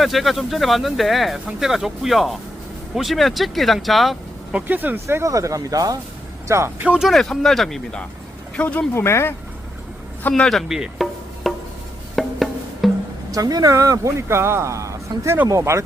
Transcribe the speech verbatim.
제가 좀 전에 봤는데 상태가 좋고요. 보시면 집게 장착, 버켓은 새거가 들어갑니다. 자, 표준의 삼날 장비입니다. 표준품의 삼날 장비. 장비는 보니까 상태는 뭐 말,